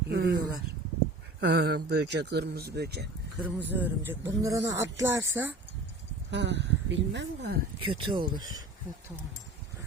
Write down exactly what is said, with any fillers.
Yürüyorlar. Ha, böcek, kırmızı böcek. Kırmızı örümcek. Bunlar ona atlarsa ha, bilmem var. Kötü olur. Kötü olur.